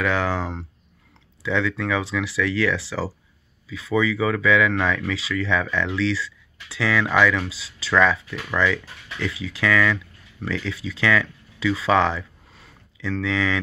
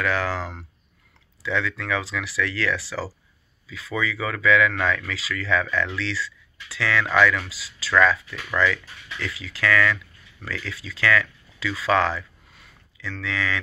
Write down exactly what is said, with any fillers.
um, the other thing I was going to say, yeah, so before you go to bed at night, make sure you have at least ten items drafted, right? If you can, if you can't, do five. And then